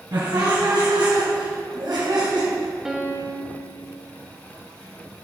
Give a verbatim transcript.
(no speech)